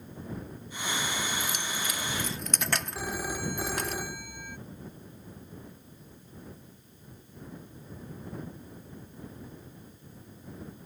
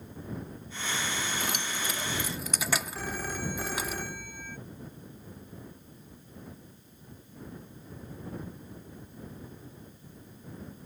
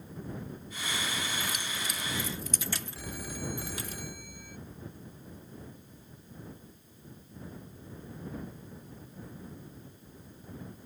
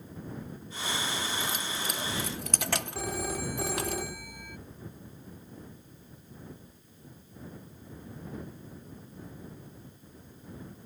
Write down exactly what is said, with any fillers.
(no speech)